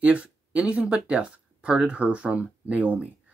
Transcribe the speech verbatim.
if anything but death parted her from Naomi.